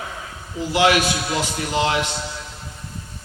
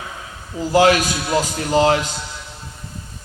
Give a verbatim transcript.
all those who've lost their lives,